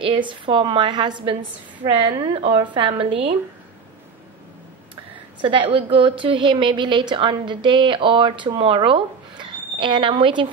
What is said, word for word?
is for my husband's friend or family. So that will go to him maybe later on in the day or tomorrow. And I'm waiting